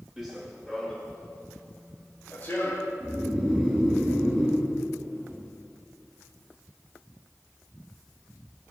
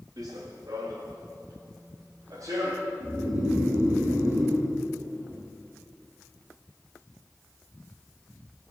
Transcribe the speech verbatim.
Listo, pronto. Azione!